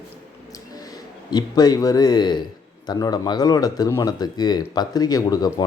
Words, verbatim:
இப்போ இவர் தன்னோட மகளோட திருமணத்துக்கு பத்திரிக்கை கொடுக்க போன